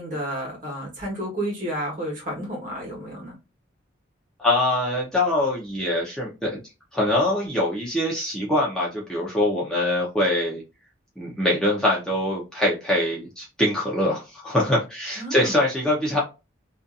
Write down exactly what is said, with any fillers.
的呃餐桌规矩啊或者传统啊，有没有呢？啊，倒也是，对，可能有一些习惯吧，就比如说我们会，嗯，每顿饭都配配冰可乐，这啊。算是一个比较